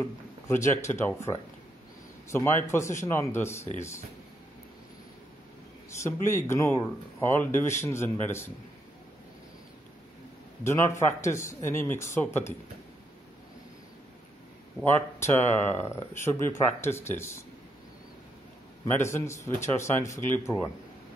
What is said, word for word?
reject it outright. So my position on this is simply ignore all divisions in medicine. Do not practice any mixopathy. What uh, should be practiced is medicines which are scientifically proven.